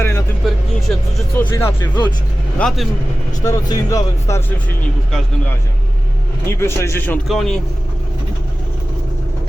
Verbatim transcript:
Na tym Perkinsie, czy co, czy inaczej, wróć. Na tym czterocylindrowym, starszym silniku w każdym razie. Niby sześćdziesiąt koni.